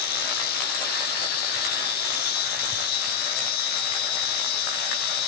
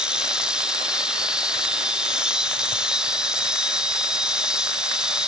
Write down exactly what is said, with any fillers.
(no speech)